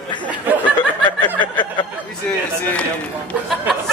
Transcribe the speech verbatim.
Oui, c'est...